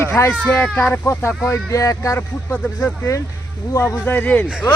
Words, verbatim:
খাইছে কার কথা কয় বেকার ফুটপাতে পেন্ট গুয়া বুঝাই রেল